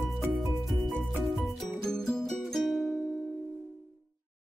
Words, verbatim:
(no speech)